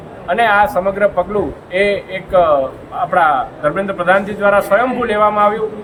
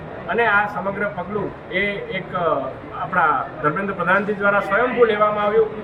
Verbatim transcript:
અને આ સમગ્ર પગલું એ એક આપણા ધર્મેન્દ્ર પ્રધાનજી દ્વારા સ્વયંભૂ લેવામાં આવ્યું.